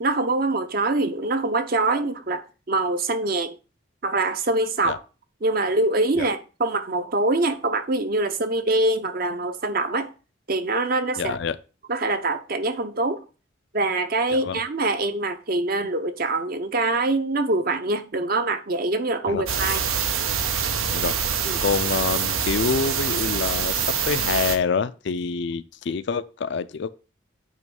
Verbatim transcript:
nó không có cái màu chói, ví dụ nó không quá chói, hoặc là màu xanh nhạt, hoặc là sơ mi Dạ. sọc. Nhưng mà lưu ý Dạ. là không mặc màu tối nha, có mặc ví dụ như là sơ mi đen hoặc là màu xanh đậm ấy, thì nó nó nó sẽ Dạ. Dạ. có thể là tạo cảm giác không tốt. Và Dạ cái vâng. áo mà em mặc thì nên lựa chọn những cái nó vừa vặn nha, đừng có mặc dạng giống như là Dạ vâng. oversize. Dạ rồi. Ừ. Còn ờ, kiểu ví dụ là sắp tới hè rồi đó, thì chị có có- chị có